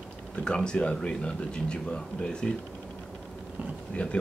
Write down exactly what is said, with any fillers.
The gums here are red, no? The gingiva. Do you see it? Hmm. You can tell